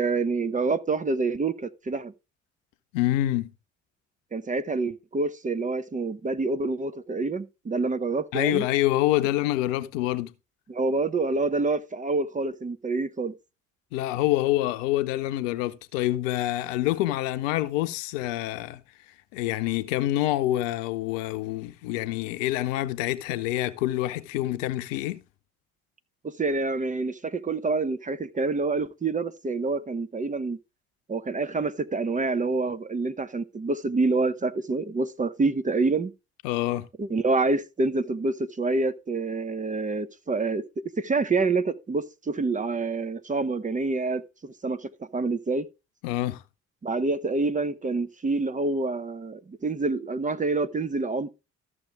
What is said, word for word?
يعني جربت واحده زي دول كانت في دهب. امم. كان ساعتها الكورس اللي هو اسمه بادي اوبن ووتر تقريبا، ده اللي انا جربته ايوه يعني. ايوه، هو ده اللي انا جربته برضه. هو برضه اللي هو ده اللي هو في اول خالص الطريق خالص. لا، هو هو هو ده اللي انا جربته. طيب، آه، قال لكم على انواع الغوص، آه، يعني كام نوع و- و- ويعني ايه الانواع بتاعتها اللي هي كل واحد فيهم بتعمل فيه ايه؟ بص يعني أنا يعني مش فاكر كل طبعا الحاجات الكلام اللي هو قاله كتير ده، بس يعني اللي هو كان تقريبا هو كان قال خمس ست انواع اللي هو اللي انت عشان تتبسط بيه، اللي هو مش عارف اسمه ايه، غوص ترفيهي تقريبا. اه. اللي هو عايز تنزل تتبسط شويه، ت- تشوف استكشاف، يعني اللي انت تبص تشوف ال- آه، الشعاب المرجانيه، تشوف السمك شكله تحت عامل ازاي. اه. بعديها تقريبا كان في اللي هو بتنزل نوع تاني اللي هو بتنزل عمق،